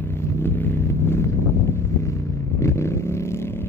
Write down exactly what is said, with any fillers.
(no speech)